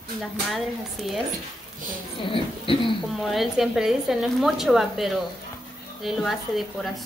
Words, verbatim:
Las madres así es. Como él siempre dice, no es mucho, va, pero él lo hace de corazón.